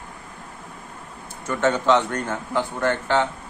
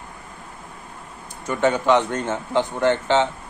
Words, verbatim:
চোরটাকে তো আসবেই না, প্লাস ওরা একটা